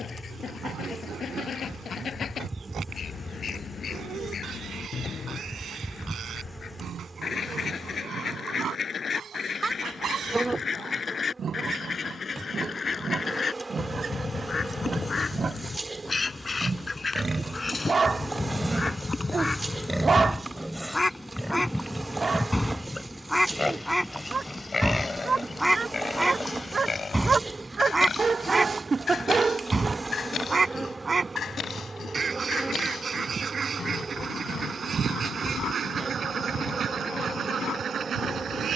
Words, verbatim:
(no speech)